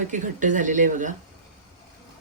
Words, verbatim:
की घट्ट झालेलं आहे बघा.